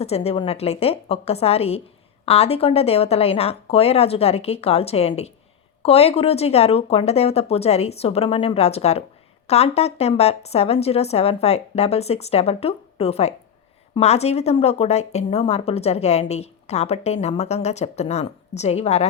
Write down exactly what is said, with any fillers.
చెంది ఉన్నట్లయితే ఒక్కసారి ఆదికొండ దేవతలైన కోయరాజు గారికి కాల్ చేయండి. కోయ గురూజీ గారు కొండదేవత పూజారి సుబ్రహ్మణ్యం రాజు గారు. Contact number seven zero seven five double six double two two five. మా జీవితంలో కూడా ఎన్నో మార్పులు జరిగాయండి, కాబట్టే నమ్మకంగా చెప్తున్నాను. జై వారాహి.